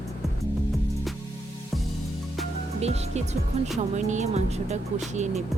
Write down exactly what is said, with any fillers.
বেশ কিছুক্ষণ সময় নিয়ে মাংসটা কষিয়ে নেব।